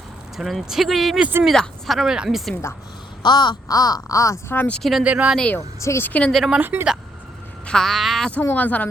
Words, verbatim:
저는 책을 믿습니다. 사람을 안 믿습니다. 아, 아, 아, 사람 시키는 대로 안 해요. 책이 시키는 대로만 합니다. 다 성공한 사람